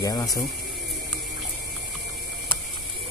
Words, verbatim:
Dạ xuống.